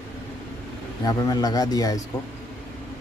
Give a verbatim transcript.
यहाँ पे मैंने लगा दिया है इसको।